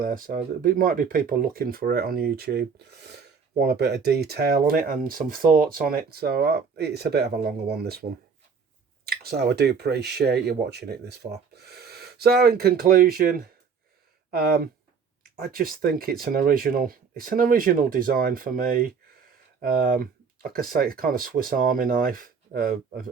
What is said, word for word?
there. So it might be people looking for it on YouTube, want a bit of detail on it and some thoughts on it. So uh, it's a bit of a longer one, this one. So I do appreciate you watching it this far. So in conclusion, um, I just think it's an original, it's an original design for me. Um, like I say, it's kind of Swiss Army knife uh, of